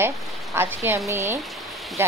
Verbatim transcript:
আজকে আমি